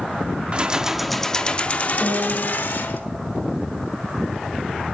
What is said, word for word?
(no speech)